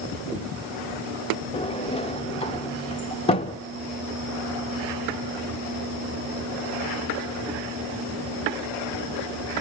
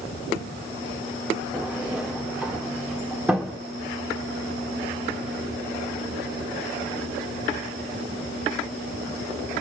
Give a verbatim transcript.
(no speech)